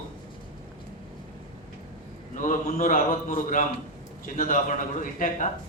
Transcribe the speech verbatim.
ಮುನ್ನೂರ ಅರವತ್ತ್ಮೂರು ಗ್ರಾಮ್ ಚಿನ್ನದ ಆಭರಣಗಳು ಇಂಟ್ಯಾಕ್ಟಾ?